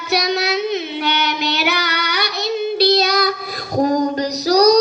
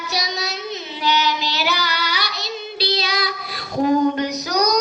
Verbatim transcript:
चमन है मेरा इंडिया खूबसूरत